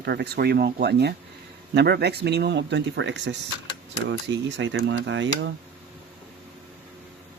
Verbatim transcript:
perfect score yung makukuha niya. Number of x, minimum of twenty-four x's. So, sige, citer muna tayo.